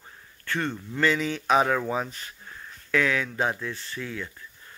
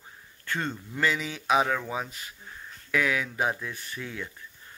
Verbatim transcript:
to many other ones, and that they see it.